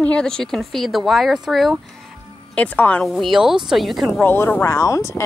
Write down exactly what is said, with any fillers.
here that you can feed the wire through. It's on wheels, so you can roll it around.